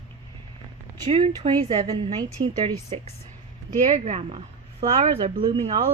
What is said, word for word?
June twenty-seventh, nineteen thirty-six. Dear Grandma, flowers are blooming all